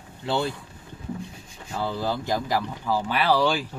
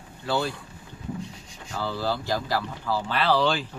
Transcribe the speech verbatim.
Lui. Trời ơi, ông chợ ông cầm hết hồn má ơi.